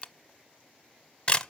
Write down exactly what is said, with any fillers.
(no speech)